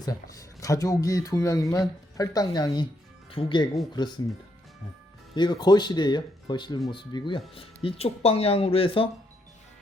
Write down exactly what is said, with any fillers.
가족이 두 명이면 할당량이 두 개고 그렇습니다. 여기가 거실이에요. 거실 모습이고요. 이쪽 방향으로 해서